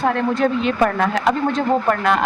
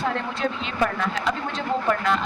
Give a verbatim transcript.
सारे मुझे अभी ये पढ़ना है, अभी मुझे वो पढ़ना है,